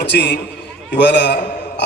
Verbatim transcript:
వచ్చి ఇవాళ